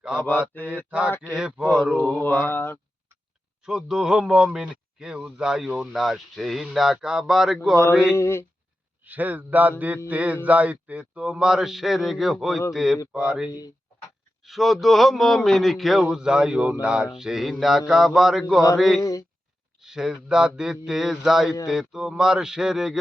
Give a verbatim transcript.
কাবাতে থাকে ফরওয়ার। শুধু মুমিন কেউ যাইও না সেই না কাবার ঘরে, সেজদা দিতে যাইতে তোমার শিরক হইতে পারে। শুধু মুমিন কেউ যাইও না সেই না কাবার ঘরে, সেজদা দিতে যাইতে তোমার শিরক